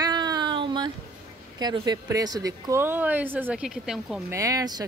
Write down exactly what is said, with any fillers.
Calma, quero ver preço de coisas. Aqui que tem um comércio